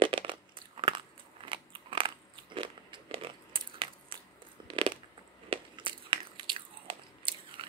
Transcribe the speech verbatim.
(no speech)